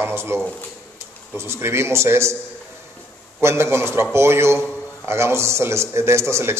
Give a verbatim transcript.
Vamos, lo, lo suscribimos, es cuenten con nuestro apoyo, hagamos de estas elecciones